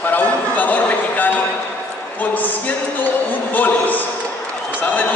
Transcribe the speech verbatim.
para un jugador mexicano con ciento un goles, a pesar de no